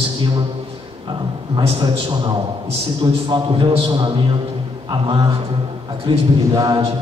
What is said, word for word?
esquema mais tradicional. E citou de fato o relacionamento, a marca, a credibilidade,